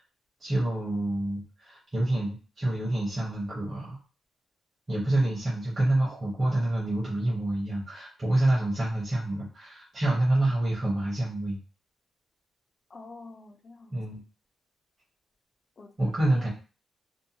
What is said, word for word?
就有点就有点像那个，也不是有点像，就跟那个火锅的那个牛肚一模一样，不过是那种沾了酱的，它有那个辣味和麻酱味。哦，这样子，嗯，我我个人感